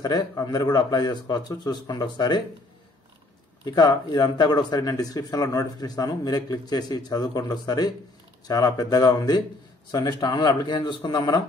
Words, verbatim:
సరే అందరు కూడా అప్లై చేసుకోవచ్చు, చూసుకోండి ఒకసారి. ఇక ఇదంతా కూడా ఒకసారి నేను డిస్క్రిప్షన్లో నోటిఫికేషన్ ఇస్తాను, మీరే క్లిక్ చేసి చదువుకోండి ఒకసారి, చాలా పెద్దగా ఉంది. సో నెక్స్ట్ ఆన్లైన్ అప్లికేషన్ చూసుకుందాం మనం.